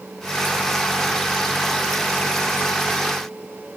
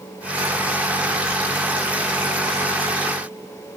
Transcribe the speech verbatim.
(no speech)